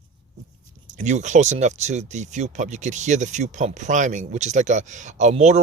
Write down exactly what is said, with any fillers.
if you were close enough to the fuel pump, you could hear the fuel pump priming, which is like a, a motor